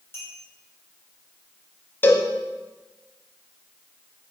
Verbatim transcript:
(no speech)